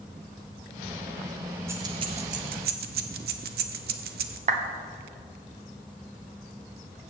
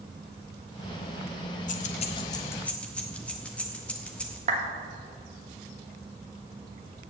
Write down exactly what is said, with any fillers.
(no speech)